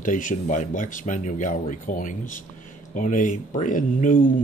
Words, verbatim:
By Wax Manual Gallery Coins on a brand new